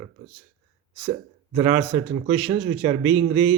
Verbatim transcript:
purpose. So there are certain questions which are being raised